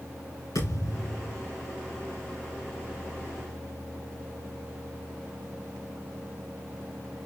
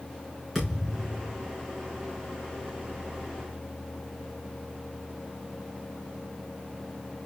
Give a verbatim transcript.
(no speech)